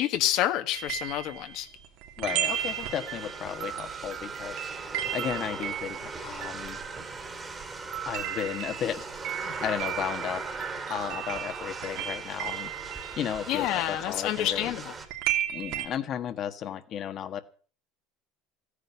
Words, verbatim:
You could search for some other ones. Right, okay, that definitely would probably helpful because, again, I do think um, I've been a bit, I don't know, wound up um, about everything right now. And, you know, it feels yeah, like that's, that's understandable. Really, yeah, and I'm trying my best to, like, you know, not let